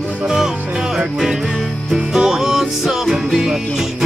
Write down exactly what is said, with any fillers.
But I'll not get on some beach.